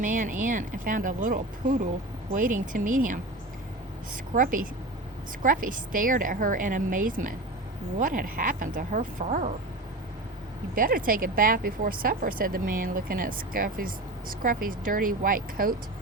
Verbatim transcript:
man in and found a little poodle waiting to meet him. Scruffy, Scruffy stared at her in amazement. What had happened to her fur? You better take a bath before supper, said the man, looking at Scruffy's, Scruffy's dirty white coat.